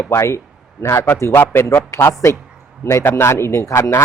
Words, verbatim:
ไว้นะฮะก็ถือว่าเป็นรถคลาสสิกในตำนานอีกหนึ่งคันนะ